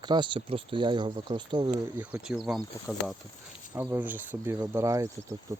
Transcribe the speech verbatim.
Краще, просто я його використовую і хотів вам показати. А ви вже собі вибираєте, тобто